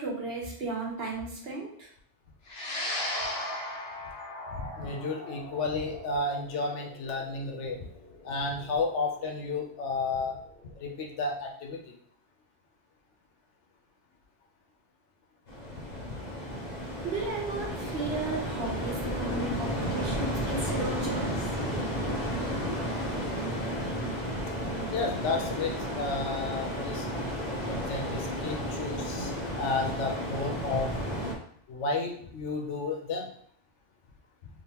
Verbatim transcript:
Progress beyond time spent. Measure equally uh, enjoyment learning rate and how often you uh, repeat the activity. Do you ever feel hobbies becoming obligations instead of choice? Yes, that's with uh, this authenticity choose as the core of why you do them.